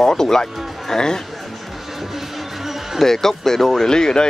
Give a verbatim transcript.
Có tủ lạnh. Đấy. Để cốc, để đồ, để ly ở đây.